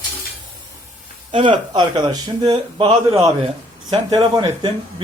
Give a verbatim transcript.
Evet arkadaş, şimdi Bahadır abi sen telefon ettin.